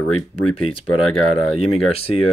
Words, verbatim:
re repeats, but I got uh, Yimi Garcia,